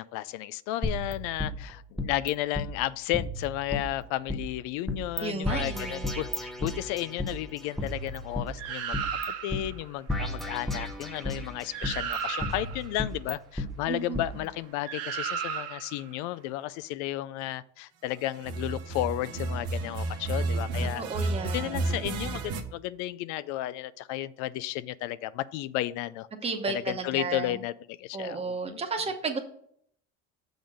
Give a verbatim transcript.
klase ng istorya na lagi na lang absent sa mga family reunion, Yun yung nga, mga eh. gano'n. Bu buti sa inyo nabibigyan talaga ng oras niyong magkakapatid, yung mag kamag-anak, yung ano, yung mga espesyal na okasyon. Kahit yun lang, 'di ba? Mahalagang Mm. ba malaking bagay kasi siya sa mga senior, 'di ba? Kasi sila yung, ah, talagang naglo-look forward sa mga ganyang okasyon, 'di ba? Kaya Totoo buti na lang 'yan. sa inyo magan maganda yung ginagawa niyo at saka yung tradisyon niyo talaga matibay na 'no? Matibay Talagang talaga. tuloy-tuloy na talaga siya, Oo, mm. tsaka siyempre gut